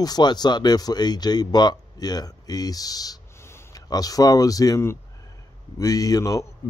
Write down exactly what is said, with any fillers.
fights out there for A J, but yeah, he's, as far as him, we, you know,